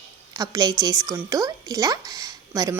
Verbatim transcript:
apply చేసుకుంటూ ఇలా మరమ